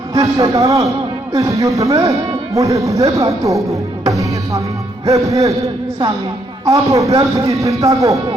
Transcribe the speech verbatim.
जिसके कारण इस युद्ध में मुझे विजय प्राप्त होगी। हे प्रिय स्वामी, आप व्यर्थ की चिंता को